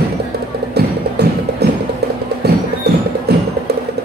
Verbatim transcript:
(no speech)